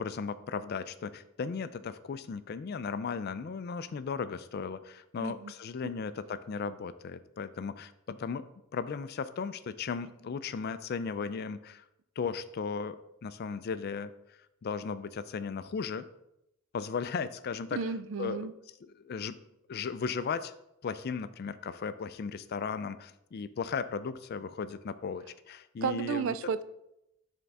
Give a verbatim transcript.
образом оправдать, что да нет, это вкусненько, не, нормально, ну, ну уж недорого стоило. Но, к Мгм. сожалению, это так не работает. Поэтому потому проблема вся в том, что чем лучше мы оцениваем то, что на самом деле должно быть оценено хуже, позволяет, скажем так, э, Мгм. с ж ж выживать плохим, например, кафе, плохим ресторанам, и плохая продукция выходит на полочки. Как И вот думаешь, это вот